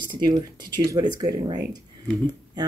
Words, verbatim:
to do to choose what is good and right. Mm-hmm.